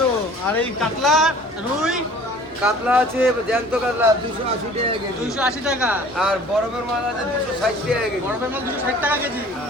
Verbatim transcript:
আর এই কাতলা রুই কাতলা আছে জ্যান্ত কাতলা দুশো আশি টাকা কেজি দুশো আশি টাকা আর বরফের মাছ আছে দুশো ষাট টাকা কেজি বরফের মাছ দুশো ষাট টাকা কেজি